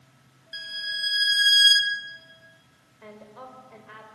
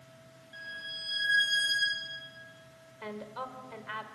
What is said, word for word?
and oh, an app